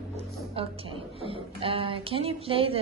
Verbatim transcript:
Okay. Uh, can you play the